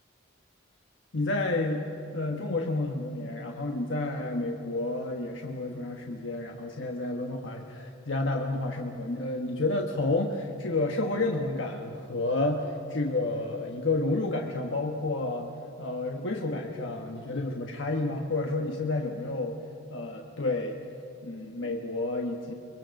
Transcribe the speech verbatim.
你在呃中国生活很多年，然后你在美国也生活了多长时间，然后现在在温哥华，加拿大温哥华生活。呃，你觉得从这个社会认同感和这个一个融入感上，包括呃归属感上，你觉得有什么差异吗？或者说你现在有没有呃对嗯美国以及